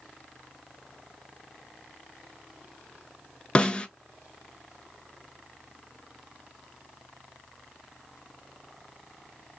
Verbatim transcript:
(no speech)